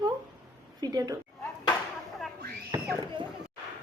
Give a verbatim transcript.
ভিডিঅ'টো